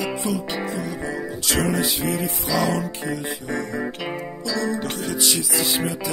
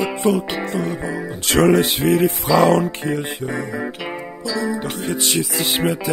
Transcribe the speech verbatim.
Natürlich wie die Frauenkirche, doch jetzt schießt sich mir der